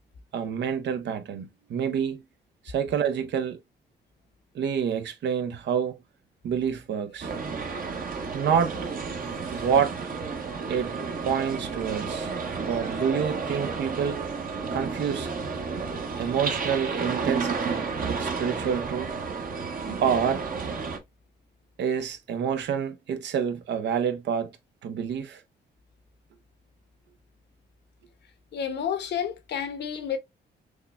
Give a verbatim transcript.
a mental pattern. Maybe psychologically explained how belief works, not what it points towards. But do you think people confuse emotional intensity with spiritual truth? Or is emotion itself a valid path to belief? Emotion can be